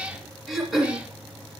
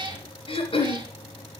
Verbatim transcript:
(no speech)